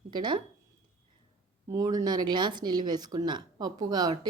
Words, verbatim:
ఇక్కడ మూడున్నర గ్లాస్ నీళ్ళు వేసుకున్న పప్పు కాబట్టి